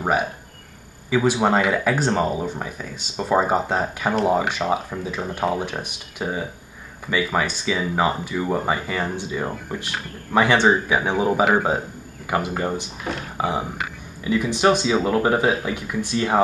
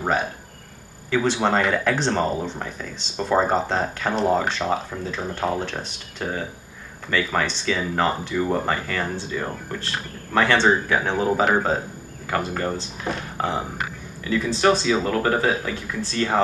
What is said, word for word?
red. It was when I had eczema all over my face, before I got that Kenalog shot from the dermatologist to make my skin not do what my hands do, which my hands are getting a little better, but it comes and goes. Um, and you can still see a little bit of it. Like, you can see how